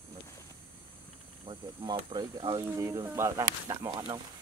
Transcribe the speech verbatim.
mới cái màu đấy cái ao gì đường bao ta đặt mọt không